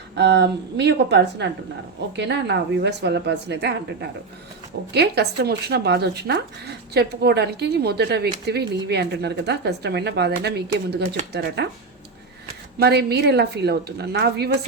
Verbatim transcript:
మీ యొక్క పర్సన్ అంటున్నారు. ఓకేనా, నా వ్యూవర్స్ వాళ్ళ పర్సన్ అయితే అంటున్నారు. ఓకే, కష్టం వచ్చినా బాధ వచ్చినా చెప్పుకోవడానికి మొదట వ్యక్తివి నీవే అంటున్నారు కదా. కష్టమైన బాధ అయినా మీకే ముందుగా చెప్తారట. మరి మీరు ఎలా ఫీల్ అవుతున్నారు నా వ్యూవర్స్?